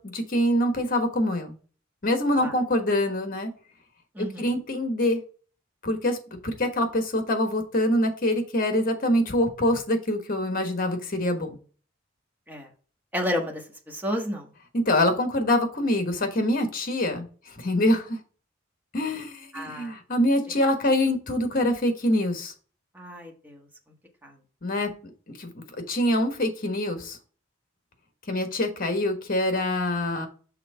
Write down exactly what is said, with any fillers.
de quem não pensava como eu. Mesmo não Tá. concordando, né, eu queria Uhum. entender por que as por que aquela pessoa estava votando naquele que era exatamente o oposto daquilo que eu imaginava que seria bom. É. Ela era uma dessas pessoas, não? Então, ela concordava comigo, só que a minha tia, entendeu? Ah, A minha tia, ela entendi. caía em tudo que era fake news, Ai, Deus, complicado. né. Tipo, tinha um fake news que a minha tia caiu, que era